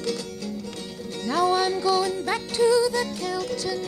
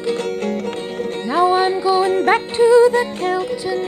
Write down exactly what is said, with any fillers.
Now I'm going back to the Kelton